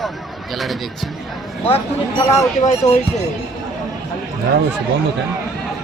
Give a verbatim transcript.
gallery দেখছেন কয়েক minute খেলা অতিবাহিত হয়েছে বন্ধ কেন